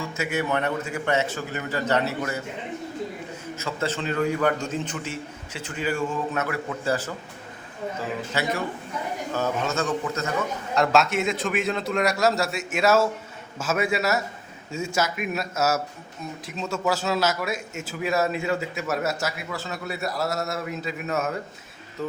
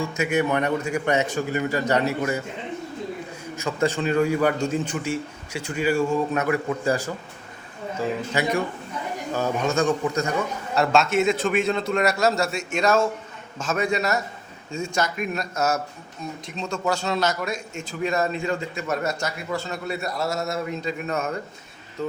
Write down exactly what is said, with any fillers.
দূর থেকে ময়নাগুড়ি থেকে প্রায় একশো কিলোমিটার জার্নি করে সপ্তাহে শনি রবিবার দুদিন ছুটি, সেই ছুটিটাকে উপভোগ না করে পড়তে আসো। তো থ্যাংক ইউ, ভালো থাকো, পড়তে থাকো। আর বাকি এদের ছবি এই জন্য তুলে রাখলাম যাতে এরাও ভাবে যে না, যদি চাকরি ঠিকমতো পড়াশোনা না করে এই ছবি এরা নিজেরাও দেখতে পারবে। আর চাকরি পড়াশোনা করলে এদের আলাদা আলাদাভাবে ইন্টারভিউ নেওয়া হবে। তো